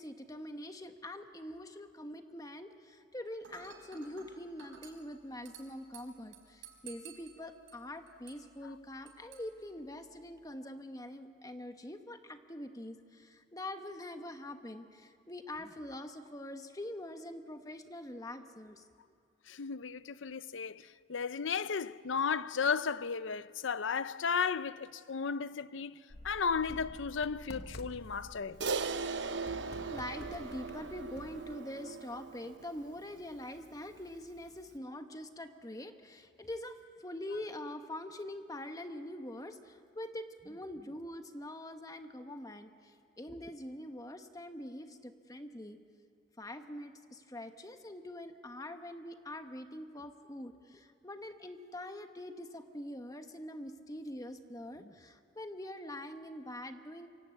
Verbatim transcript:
determination and emotional commitment to doing absolutely nothing with maximum comfort. Lazy people are peaceful, calm, and deeply invested in conserving en- energy for activities that will never happen. We are philosophers, dreamers, and professional relaxers. Beautifully said. Laziness is not just a behavior, it's a lifestyle with its own discipline, and only the chosen few truly master it. Like the deeper we go into this topic, the more I realize that laziness is not just a trait, it is a fully uh, functioning parallel universe with its own rules, laws, and government. In this universe, time behaves differently. Five minutes stretches into an hour when we are waiting for food, but an entire day disappears in a mysterious blur when we are lying in bed doing